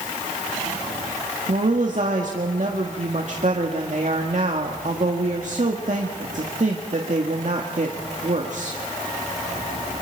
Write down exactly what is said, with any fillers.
Marilla's eyes will never be much better than they are now, although we are so thankful to think that they will not get worse.